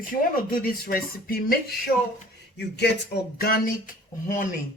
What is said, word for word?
If you want to do this recipe, make sure you get organic honey.